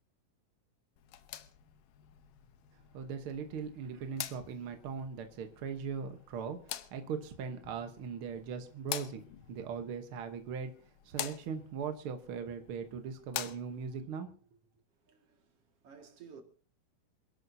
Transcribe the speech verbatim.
Oh, there's a little independent shop in my town that's a treasure trove. I could spend hours in there just browsing. They always have a great selection. What's your favorite way to discover new music now? I still